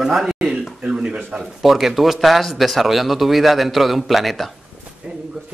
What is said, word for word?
y el universal. Porque tú estás desarrollando tu vida dentro de un planeta.